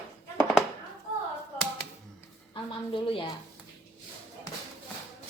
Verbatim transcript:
Am-am dulu ya.